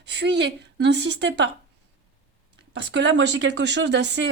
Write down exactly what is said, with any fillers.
fuyez, n'insistez pas. Parce que là, moi, j'ai quelque chose d'assez